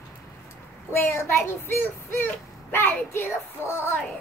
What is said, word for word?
Little bunny, foo, foo, right into the forest.